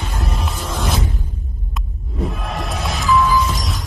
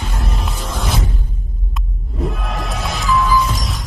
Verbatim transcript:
(no speech)